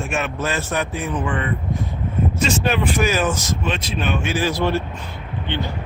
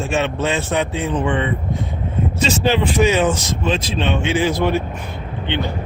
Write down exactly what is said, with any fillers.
I got a blast out there in the Word. Just never fails, but you know, it is what it, you know.